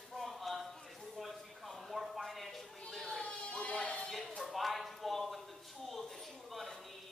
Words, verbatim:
from us is we're going to become more financially literate. We're going to get provide you all with the tools that you are going to need